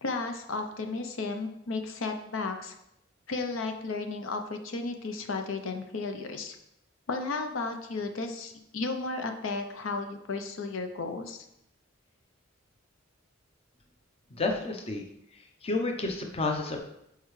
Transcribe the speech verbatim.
Plus, optimism makes setbacks feel like learning opportunities rather than failures. Well, how about you? Does humor affect how you pursue your goals? Definitely. Humor keeps the process of